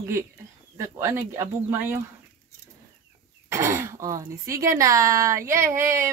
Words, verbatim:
gi dakuan nag abog mayo. Oh, nisiga na. Yay!